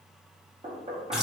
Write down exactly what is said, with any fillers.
(no speech)